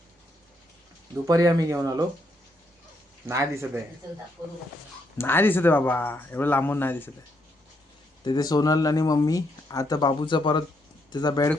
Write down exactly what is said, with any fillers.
दुपारी आम्ही घेऊन आलो. नाही दिसत आहे, नाही दिसत आहे बाबा, एवढं लांबून नाही दिसत आहे. तिथे सोनल आणि मम्मी. आता बाबूचा परत त्याचा बेड